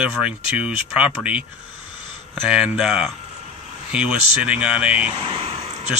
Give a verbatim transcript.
delivering to his property, and uh, he was sitting on a just